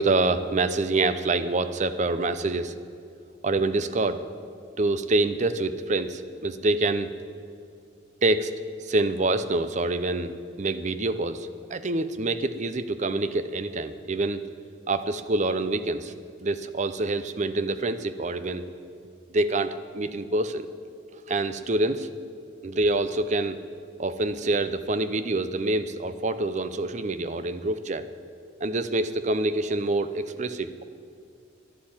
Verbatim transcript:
the messaging apps like WhatsApp or messages or even Discord to stay in touch with friends. Means they can text, send voice notes, or even make video calls. I think it's make it easy to communicate anytime, even after school or on weekends. This also helps maintain the friendship, or even they can't meet in person. And students, they also can often share the funny videos, the memes, or photos on social media or in group chat, and this makes the communication more expressive.